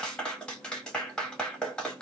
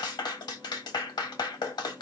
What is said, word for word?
(no speech)